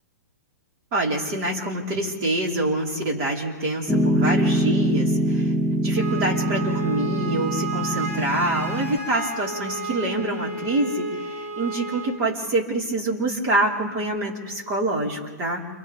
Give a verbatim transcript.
Olha, sinais como tristeza ou ansiedade intensa por vários dias, dificuldades para dormir ou se concentrar, ou evitar situações que lembram a crise, indicam que pode ser preciso buscar acompanhamento psicológico, tá?